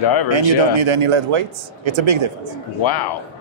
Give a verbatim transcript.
Divers, and you yeah. don't need any lead weights. It's a big difference. Wow.